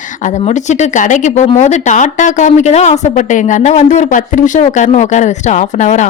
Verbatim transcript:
அதை முடிச்சுட்டு கடைக்கு போகும்போது டாட்டா காமிக்க தான் ஆசைப்பட்டேன். எங்கள் அண்ணன் வந்து ஒரு பத்து நிமிஷம் உட்காரணும் உட்கார வச்சுட்டு ஆஃப் அன் ஹவர்